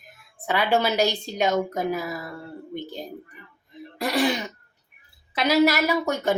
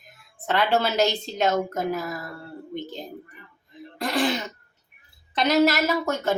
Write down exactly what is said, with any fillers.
Sarado man dahil sila og kanang weekend. Kanang naalang ko'y